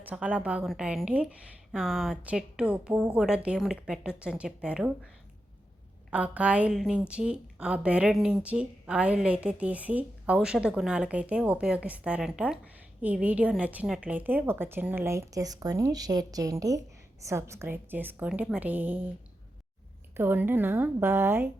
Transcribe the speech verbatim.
చాలా బాగుంటాయండి. చెట్టు పువ్వు కూడా దేవుడికి పెట్టొచ్చు అని చెప్పారు. ఆ కాయల నుంచి ఆ బెరడు నుంచి ఆయిల్ అయితే తీసి ఔషధ గుణాలకైతే ఉపయోగిస్తారంట. ఈ వీడియో నచ్చినట్లయితే ఒక చిన్న లైక్ చేసుకొని షేర్ చేయండి, సబ్స్క్రైబ్ చేసుకోండి. మరి ఇక ఉండనా, బాయ్.